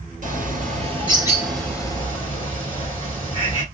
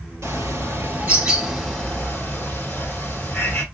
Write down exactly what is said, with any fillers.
(no speech)